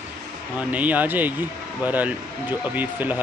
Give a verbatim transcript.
हाँ नहीं आ जाएगी। बहरहाल जो अभी फ़िलहाल